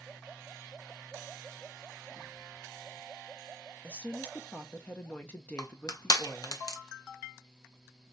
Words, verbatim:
As soon as the prophet had anointed David with the oil,